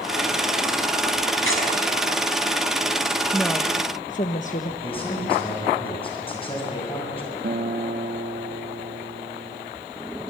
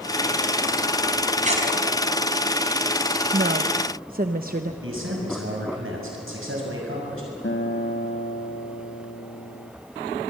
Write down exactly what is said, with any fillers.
No, said Monsieur Le. The assignment is well accomplished and successfully accomplished.